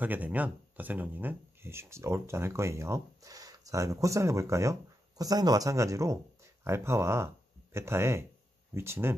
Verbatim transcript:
하게 되면 덧셈 정리는 쉽지 어렵지 않을 거예요. 자, 그럼 코사인을 볼까요? 코사인도 마찬가지로 알파와 베타의 위치는